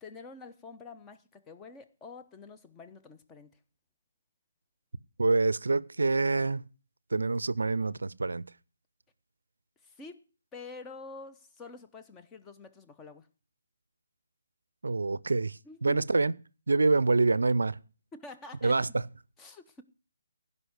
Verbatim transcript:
¿Tener una alfombra mágica que vuele o tener un submarino transparente? Pues creo que tener un submarino transparente. Sí, pero solo se puede sumergir dos metros bajo el agua. Ok. Bueno, está bien. Yo vivo en Bolivia, no hay mar. Me basta.